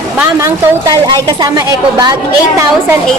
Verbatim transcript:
Ma'am, ang total ay kasama eco bag, eight thousand eight